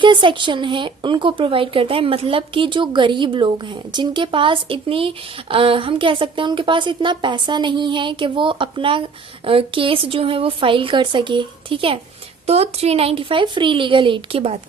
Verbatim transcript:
मुख्य सेक्शन है उनको प्रोवाइड करता है, मतलब कि जो गरीब लोग हैं, जिनके पास इतनी आ, हम कह सकते हैं उनके पास इतना पैसा नहीं है कि वो अपना आ, केस जो है वो फाइल कर सके, ठीक है। तो three ninety five free legal aid की बात